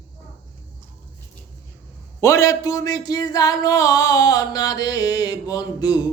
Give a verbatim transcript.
ওরে তুমি কি জানো না রে বন্ধু